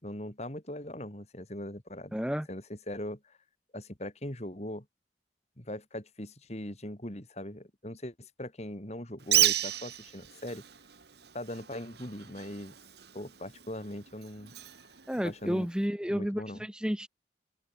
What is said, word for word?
Não, não tá muito legal, não, assim, a segunda temporada. É? Sendo sincero, assim, pra quem jogou, vai ficar difícil de, de engolir, sabe? Eu não sei se pra quem não jogou e tá só assistindo a série, tá dando pra engolir, mas, pô, particularmente eu não... É, eu vi, eu vi bastante gente